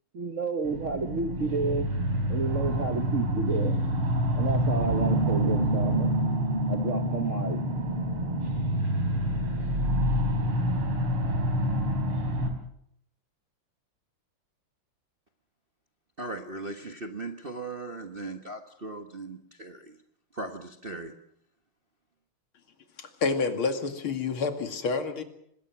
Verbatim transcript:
He knows how to meet you there, and he knows how to keep you there. And that's all I gotta say to start. I dropped my mic. All right, relationship mentor, then God's Girl, then Terry, Prophetess Terry. Amen. Blessings to you. Happy Saturday.